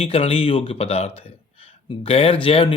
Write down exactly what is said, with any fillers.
नवीकरणीय योग्य पदार्थ है। गैर जैव